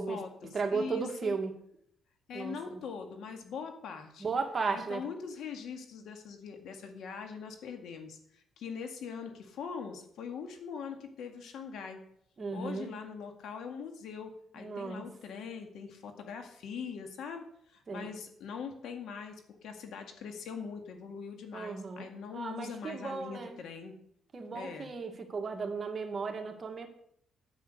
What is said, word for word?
fotos. Estragou todo o filme. É, não todo, mas boa parte. Boa parte, então, né? Muitos registros dessas vi dessa viagem nós perdemos. Que nesse ano que fomos, foi o último ano que teve o Xangai. Uhum. Hoje lá no local é um museu. Aí Nossa. tem lá um trem, tem fotografia, sabe? Sim. Mas não tem mais, porque a cidade cresceu muito, evoluiu demais. Uhum. Aí não ah, usa mais bom, a linha né? do trem. Que bom é. que ficou guardado na memória, na tua, me...